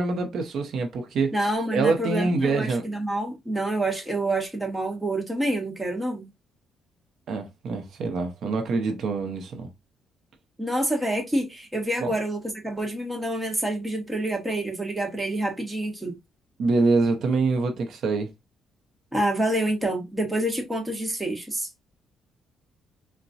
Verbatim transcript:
problema da pessoa, assim, é porque Não, mas não é ela tem problema, não. Eu acho inveja. que dá mal. Não, eu acho, eu acho que dá mau agouro também. Eu não quero, não. É, é, sei lá, eu não acredito nisso, não. Nossa, velho, aqui. Eu vi Bom, agora, o Lucas acabou de me mandar uma mensagem pedindo pra eu ligar pra ele. Eu vou ligar pra ele rapidinho aqui. beleza, eu também vou ter que sair. Ah, valeu então. Depois eu te conto os desfechos.